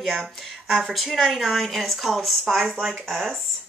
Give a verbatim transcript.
Yeah, uh, for two ninety-nine, and it's called Spies Like Us.